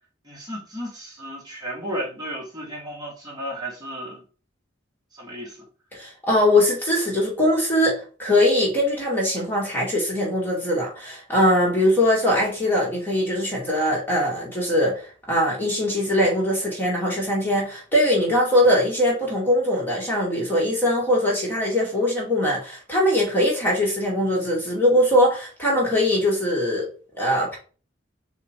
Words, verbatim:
你是支持全部人都有自天工作制呢，还是什么意思？呃，我是支持，就是公司可以根据他们的情况采取四天工作制的。嗯、比如说做 I T 的，你可以就是选择呃，就是呃一星期之内工作四天，然后休三天。对于你刚刚说的一些不同工种的，像比如说医生或者说其他的一些服务性的部门，他们也可以采取四天工作制，只不过说他们可以就是。呃。